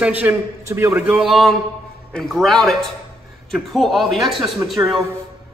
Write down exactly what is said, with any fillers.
extension to be able to go along and grout it to pull all the excess material